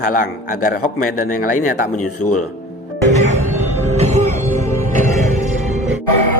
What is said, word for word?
halang agar Hawkman dan yang lainnya tak menyusul.